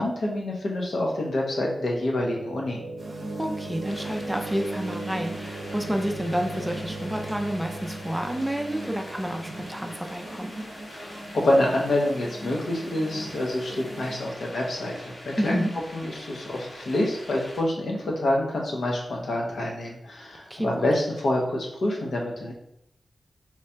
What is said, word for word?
Termine findest du auf den Webseiten der jeweiligen Uni. Okay, dann schaue ich da auf jeden Fall mal rein. Muss man sich denn dann für solche Schnuppertage meistens voranmelden oder kann man auch spontan vorbeikommen? Ob eine Anmeldung jetzt möglich ist, also steht meist auf der Webseite. Bei kleinen Mhm. Gruppen ist es oft Pflicht, bei großen Infotagen kannst du meist spontan teilnehmen. Okay, Aber am gut. besten vorher kurz prüfen, damit du